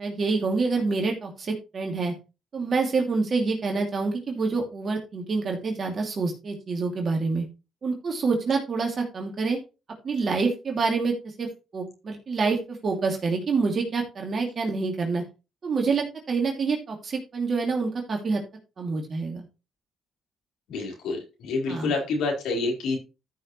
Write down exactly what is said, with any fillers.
मैं यही कहूँगी अगर मेरे टॉक्सिक फ्रेंड हैं, तो मैं सिर्फ़ उनसे ये कहना चाहूँगी कि वो जो ओवर थिंकिंग करते हैं, ज़्यादा सोचते हैं चीज़ों के बारे में, उनको सोचना थोड़ा-सा कम करें। अपनी लाइफ़ के बारे में जैसे फ़ो मतलब लाइफ़ पे फ़ोकस करें कि मुझे क्या करना है, क्या नहीं करना है। तो मुझे लगता है कहीं न कहीं ये टॉक्सिकपन जो है ना, उनका काफ़ी हद तक कम हो जाएगा। बिल्कुल, ये बिल्कुल हाँ, आपकी बात सही है कि